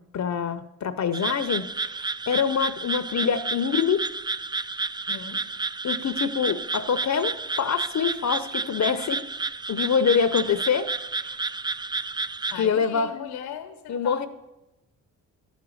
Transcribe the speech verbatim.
para a paisagem, era uma, uma trilha íngreme, e que, tipo, a qualquer passo em falso que tu desse, o que poderia acontecer? Tu ia Aí, levar mulher, você e tá. morrer.